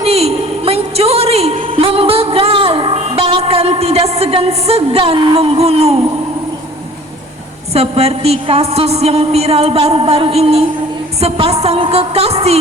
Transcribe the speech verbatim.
mencuri, membegal, bahkan tidak segan-segan membunuh. Seperti kasus yang viral baru-baru ini, sepasang kekasih